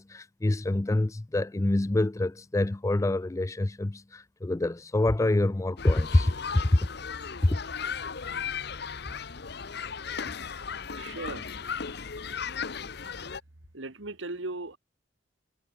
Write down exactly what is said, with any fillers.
we strengthen the invisible threads that hold our relationships together. So, what are your more points? Sure. Let me tell you